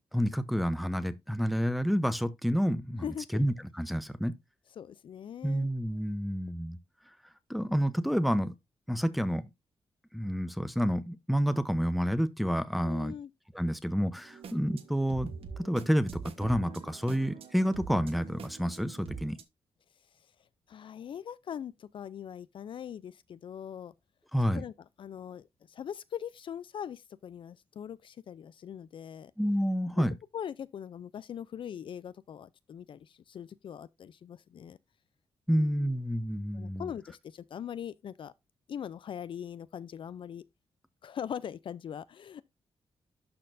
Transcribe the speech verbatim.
とにかく、あの、離れ離れられる場所っていうのを、ま、見つけるみたいな感じなんすよね。そうですうーね。ん。と、あの、例えば、あの、ま、さっき、あの、うーん、そうですね、あの、漫画とかも読まれるっては、ああ、聞いうん。たんですけども、うんと、例えばテレビとかドラマとか、そういう映画とかは見られたりとかします？そういう時に。ああ、映画館とかには行かないですけど、結はい。構なんか、あの、サブスクリプションサービスとかには登録してたりはするので、ああ、そういうはい。ところで結構なんか昔の古い映画とかはちょっと見たりしする時はあったりしますね。うーん、うんうんうん。あの、好みとしてちょっとあんまり、なんか、今の流行りの感じがあんまり合わない感じは